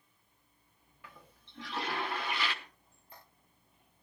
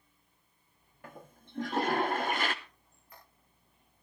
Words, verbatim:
(no speech)